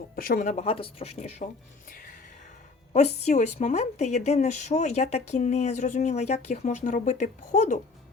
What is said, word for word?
причому набагато страшнішого. Ось ці ось моменти, єдине, що я так і не зрозуміла, як їх можна робити по ходу,